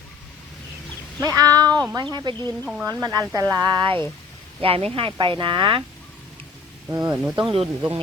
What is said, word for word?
ไม่เอาไม่ให้ไปยืนตรงนั้นมันอันตรายยายไม่ให้ไปนะเออหนูต้องยืนอยู่ตรงนี้